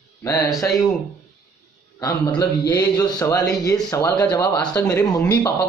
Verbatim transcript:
मैं ऐसा ही हूँ। हाँ मतलब ये जो सवाल है, ये सवाल का जवाब आज तक मेरे मम्मी पापा